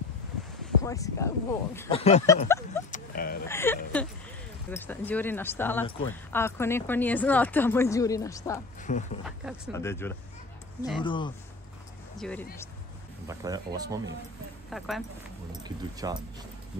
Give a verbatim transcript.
Vojska Bog. Đurina štala. A ako neko nije znao, tamo je Đurina štala. A gdje je Đura? Đuro. Đurina štala. Dakle, ovo smo mi. Tako je. Kidućan.